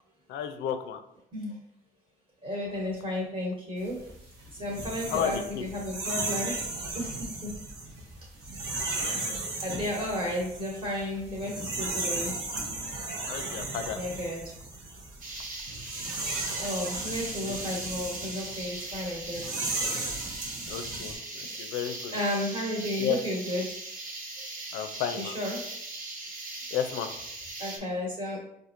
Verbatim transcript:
How's work, man? Everything is fine, thank you. So I'm calling to How are the ask if you have a kids? problem. Uh, they're alright, they're fine. They went to school today. How's their father? They're good. Oh, she went to work as well. It's okay, it's fine with it. Okay, okay, very good. Um, how are you doing? Hope Yes, you're good. I'm fine, You man. sure? Yes, man. Okay, so